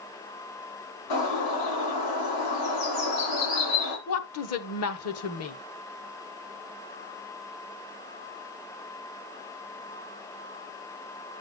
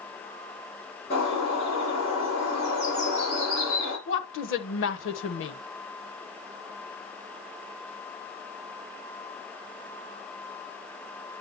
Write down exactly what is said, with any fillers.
What does it matter to me?